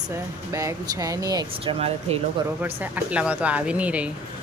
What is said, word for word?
Bag છે નહીં extra, મારે થેલો કરવો પડશે. આટલામાં તો આવી નહીં રહી.